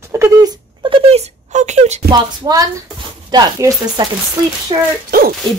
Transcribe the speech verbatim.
Look at these. Look at these. How cute. Box one. Done. Here's the second sleep shirt. Ooh, a